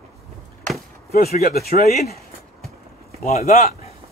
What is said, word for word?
First we get the tray in, like that.